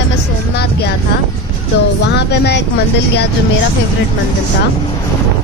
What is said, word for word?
मैं सोमनाथ गया था, तो वहाँ पे मैं एक मंदिर गया जो मेरा फेवरेट मंदिर था।